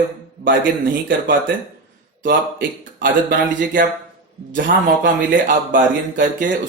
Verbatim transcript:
bargain नहीं कर पाते तो आप एक आदत बना लीजिए कि आप जहां मौका मिले आप बार्गेन करके